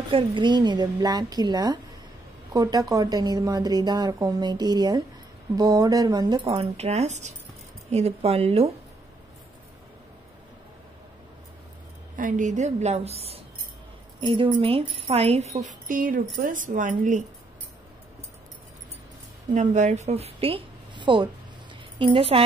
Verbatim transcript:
green இது black இல்ல quota cotton இது மாதிரி தான் இருக்கும் மெட்டீரியல் border வந்து contrast இது பல்லு and இது blouse இதுமே five fifty rupees only number fifty-four இந்த